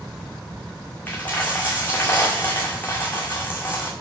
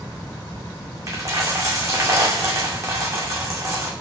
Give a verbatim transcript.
(no speech)